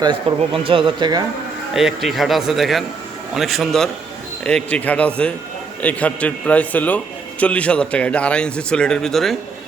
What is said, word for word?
Price পড়বো পঞ্চাশ হাজার টাকা। এই একটি খাট আছে, দেখেন অনেক সুন্দর। এই একটি খাট আছে, এই খাটটির প্রাইস হলো চল্লিশ হাজার টাকা। এটা আড়াই ইঞ্চি সোলেটের ভিতরে